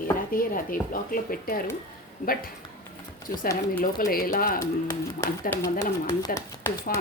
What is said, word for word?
రాధే రాధే బ్లాక్లో పెట్టారు. బట్ చూసారా మీ లోపల ఎలా అంతర్మదనం అంతర్ తుఫాన్